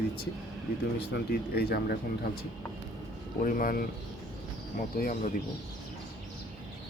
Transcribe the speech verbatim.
দিচ্ছি। দ্বিতীয় মিশ্রণটি এই যে আমরা এখন ঢালছি, পরিমাণ মতোই আমরা দিব।